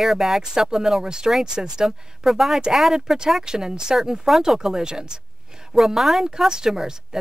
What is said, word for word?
Airbag supplemental restraint system provides added protection in certain frontal collisions. Remind customers that